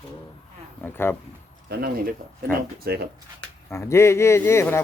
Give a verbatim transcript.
นะครับจะนั่งนี่เลยครับจะนั่งเสยครับอ่าเย่เย่เย่พนัก